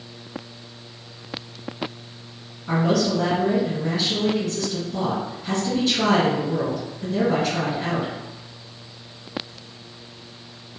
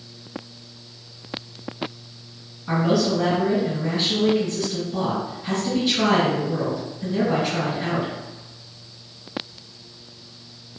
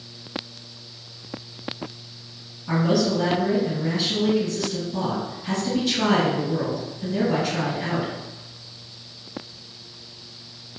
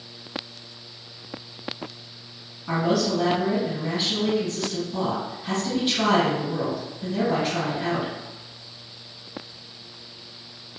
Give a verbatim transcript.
Our most elaborate and rationally consistent thought has to be tried in the world, and thereby tried out.